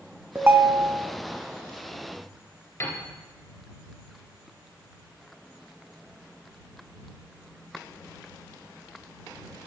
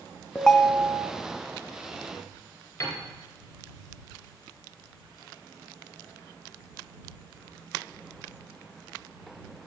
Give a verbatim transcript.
(no speech)